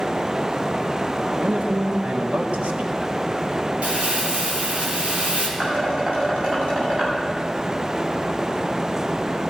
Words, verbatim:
I'm about to speak.